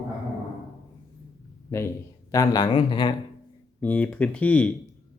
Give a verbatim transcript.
นี่ด้านหลังนะฮะมีพื้นที่